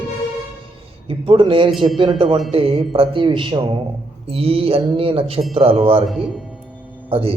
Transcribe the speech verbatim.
ఇప్పుడు నేను చెప్పినటువంటి ప్రతి విషయం ఈ అన్ని నక్షత్రాల వారికి అది